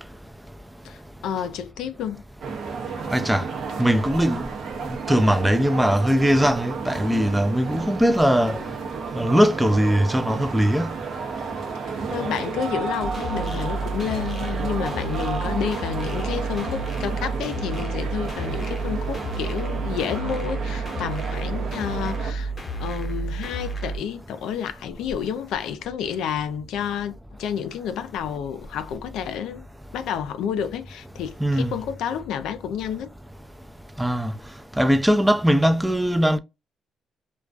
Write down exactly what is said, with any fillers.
Ờ, trực tiếp luôn. Ai chà, mình cũng định thử mảng đấy nhưng mà hơi ghê răng ấy, tại vì là mình cũng không biết là là lướt kiểu gì cho nó hợp lý á. Thôi bạn cứ giữ lâu cái đường nó cũng lên, nhưng mà bạn đừng có đi vào những cái phân khúc cao cấp ấy, thì mình sẽ đưa vào những cái phân khúc kiểu dễ mua, tầm khoảng uh, um, hai tỷ đổ lại, ví dụ giống vậy. Có nghĩa là cho cho những cái người bắt đầu họ cũng có thể bắt đầu họ mua được ấy, thì Ừ. cái phân khúc đó lúc nào bán cũng nhanh hết. À, tại vì trước đất mình đang cứ đang